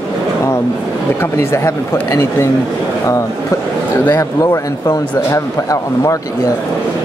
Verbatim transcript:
Um, the companies that haven't put anything, uh, put they have lower end phones that haven't put out on the market yet.